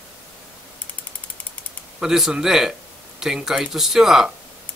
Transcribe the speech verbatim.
まあ、ですので展開としては